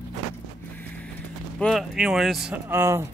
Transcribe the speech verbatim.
But anyways, uh,